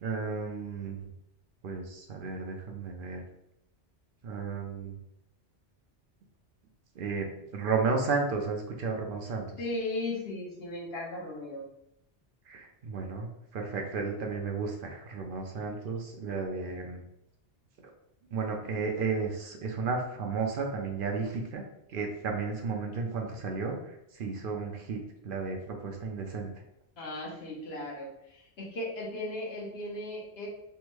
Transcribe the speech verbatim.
Am, pues, a ver, déjame ver. Am, eh, Romeo Santos, ¿has escuchado a Romeo Santos? Sí, sí, sí, me encanta Romeo. Bueno, perfecto, él también me gusta. Romeo Santos, la de... Bueno, eh, es, es una famosa, también ya viejita, que también en su momento en cuanto salió se hizo un hit, la de Propuesta Indecente. Ah, sí, claro. Es que él tiene, él tiene,